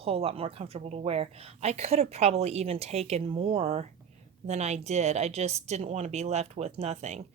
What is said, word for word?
whole lot more comfortable to wear. I could have probably even taken more than I did. I just didn't want to be left with nothing.